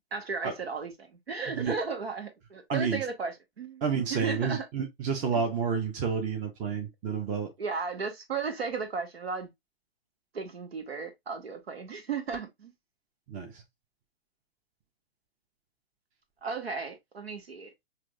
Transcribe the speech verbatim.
after I uh, said all these things. Let I me think mean, of the question. I mean, same. There's just a lot more utility in a plane than a boat. Yeah, just for the sake of the question, without thinking deeper, I'll do a plane. Nice. Okay, let me see.